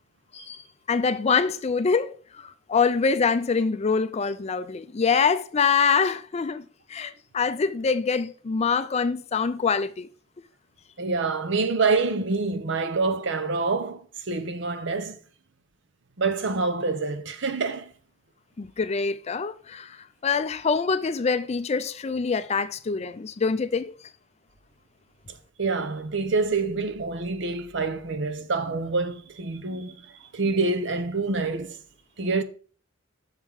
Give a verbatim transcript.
And that one student always answering roll call loudly. Yes, ma'am. As if they get mark on sound quality. Yeah, meanwhile, me, mic off, camera off, sleeping on desk, but somehow present. Great. Huh? Well, homework is where teachers truly attack students, don't you think? Yeah, teacher said will only take five minutes. The homework three to three days and two nights. Tears